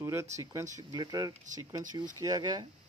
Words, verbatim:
खूबसूरत sequence glitter sequence use किया गया है।